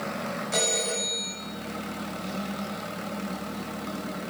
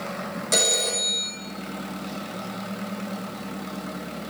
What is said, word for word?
(no speech)